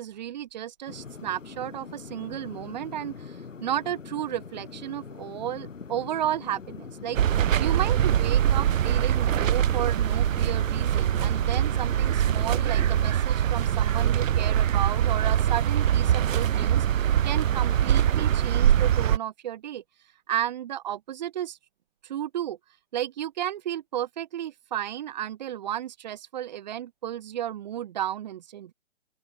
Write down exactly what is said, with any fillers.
is really just a snapshot of a single moment and not a true reflection of all overall happiness. Like, you might wake up feeling low for no clear reason, and then something small like a message from someone you care about or a sudden piece of good news can completely change the tone of your day. And the opposite is true too. Like, you can feel perfectly fine until one stressful event pulls your mood down instantly.